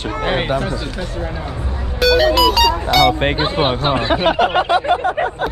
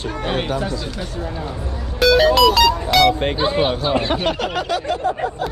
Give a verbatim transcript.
Hey, test it, test it right now. Oh, fake as fuck, huh?